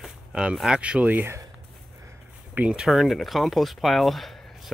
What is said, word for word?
um, actually being turned in a compost pile.